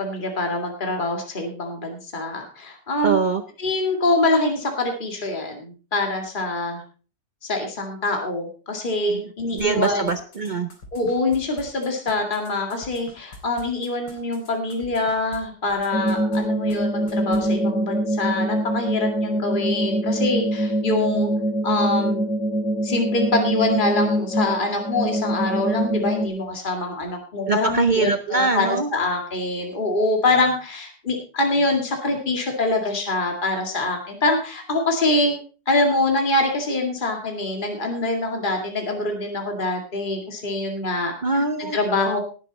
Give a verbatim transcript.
Pamilya para magtrabaho sa ibang bansa. Um, Oo. sa tingin ko malaking sakripisyo 'yan para sa sa isang tao kasi Hindi yan iniiwan basta-basta. oo, hindi siya basta-basta, tama. Kasi, um, iniiwan yung pamilya para, alam mo yun, magtrabaho sa ibang bansa. Napakahirap niyang gawin kasi yung, um, simpleng pag-iwan nga lang sa anak mo isang araw lang, 'di ba, hindi mo kasama ang anak mo, parang bigat Napakahirap na, na para 'no? sa akin. Oo, parang mi ano yun, sakripisyo talaga siya para sa akin. Parang ako kasi alam mo nangyari kasi yan sa'kin, eh, nag-ano rin ako dati, nag-abroad din ako dati kasi yun nga, Ah. nagtrabaho